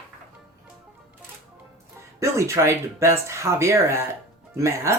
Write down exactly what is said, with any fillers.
Billy tried to best Javier at math,